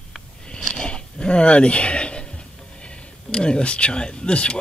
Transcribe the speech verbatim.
Alrighty. Alright, let's try it this way.